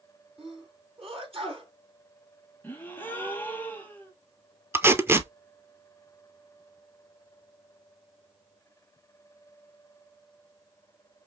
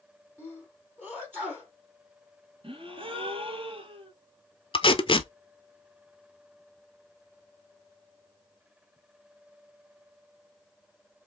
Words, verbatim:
(no speech)